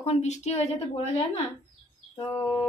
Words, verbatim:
কখন বৃষ্টি হয়ে যেতে বলা যায় না। তো